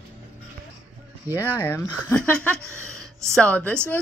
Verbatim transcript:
Yeah, I am. So this was